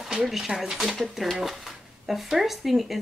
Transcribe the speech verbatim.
We're just trying to zip it through. The first thing is